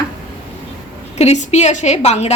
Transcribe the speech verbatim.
crispy असे बांगडा